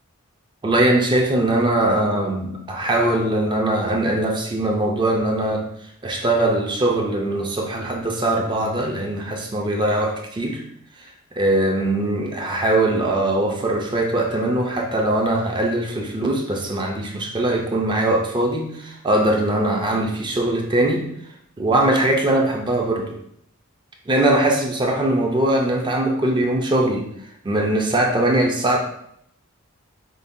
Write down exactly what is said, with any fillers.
والله انا شايف ان انا احاول ان انا انقل نفسي من موضوع ان انا اشتغل شغل من الصبح لحد الساعة أربعة ده، لان حاسس انه بيضيع وقت كتير. أم، هحاول اوفر شوية وقت منه، حتى لو انا هقلل في الفلوس بس ما عنديش مشكلة يكون معايا وقت فاضي اقدر ان انا اعمل فيه الشغل التاني واعمل الحاجات اللي انا بحبها برضو. لان انا حاسس بصراحة ان الموضوع ان انت عندك كل يوم شغل من الساعة تمانية للساعة